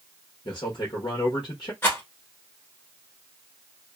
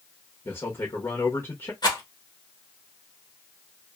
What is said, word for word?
Guess I'll take a run over to check.